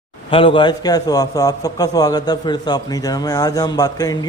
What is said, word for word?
Hello guys, कैसे हो आप सब आप सबका स्वागत है फिर से अपनी चैनल में। आज हम बात करें इंडियन